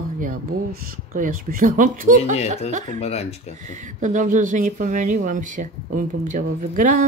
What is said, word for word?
Jabłuszko, ja myślałam tu. Nie, nie, to jest pomarańczka. To dobrze, że nie pomyliłam się, bo bym powiedziała wygrana.